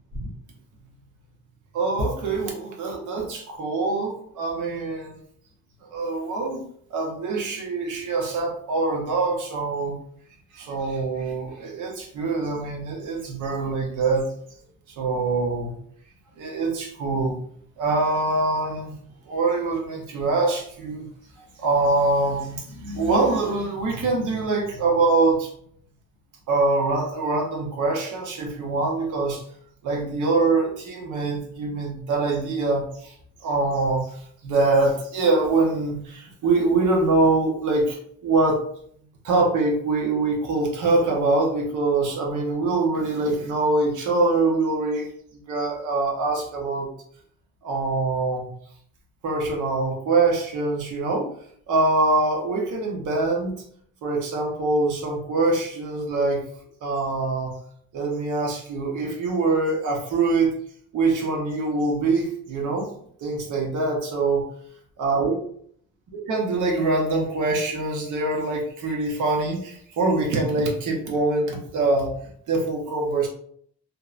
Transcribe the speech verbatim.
Oh, okay. Well, that, that's cool. I mean, uh, well, at least she she accept our dog, so so i- it's good. I mean, it, it's better like that. So i- it's cool. Um, what I was going to ask you, um, well, we can do like about uh, ran- random questions if you want, because like the other teammate give me that idea uh, that yeah, when we we don't know like what topic we we could talk about, because I mean we already like know each other. We already got uh, asked about uh, personal questions, you know. Uh, we can invent, for example, some questions like, uh, let me ask you, if you were a fruit, which one you will be, you know, things like that. So uh, we we can do like random questions. They're like pretty funny, or we can like keep going uh, the full conversation.